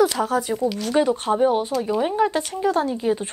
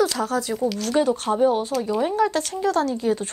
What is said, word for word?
작아지고 무게도 가벼워서 여행 갈 때 챙겨 다니기에도